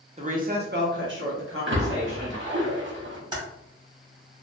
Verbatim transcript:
The recess bell cut short the conversation.